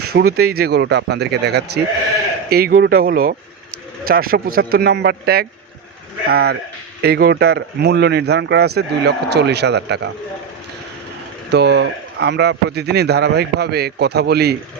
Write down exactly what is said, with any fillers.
শুরুতেই যে গরুটা আপনাদেরকে দেখাচ্ছি এই গরুটা হলো চারশো পঁচাত্তর নাম্বার ট্যাগ, আর এই গরুটার মূল্য নির্ধারণ করা আছে দুই লক্ষ চল্লিশ হাজার টাকা। তো আমরা প্রতিদিনই ধারাবাহিকভাবে কথা বলি